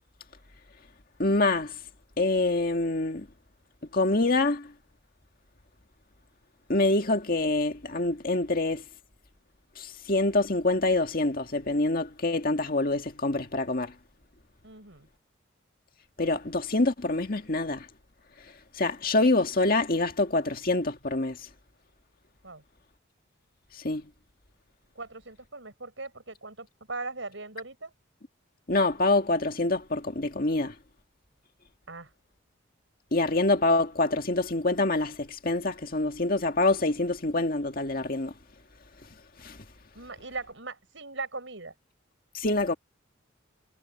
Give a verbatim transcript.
Más em, comida, me dijo que am- entre ciento cincuenta y doscientos dependiendo qué tantas boludeces compres para comer. Ujú. Pero doscientos por mes no es nada. O sea, yo vivo sola y gasto cuatrocientos por mes. Wow. Sí. Cuatrocientos por mes, ¿por qué? Porque ¿cuánto pagas de arriendo ahorita? No, pago cuatrocientos por co- de comida. Ah, Y arriendo pago cuatrocientos cincuenta más las expensas que son doscientos. O sea, pago seiscientos cincuenta en total del arriendo. ma- y la, co- ma- sin la comida. Sin la comida.